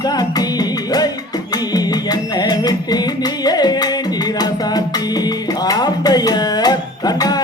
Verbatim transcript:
சாத்தி நீ என்னை விட்டு நீயே ராசாத்தி ஆம்பைய கண்ணா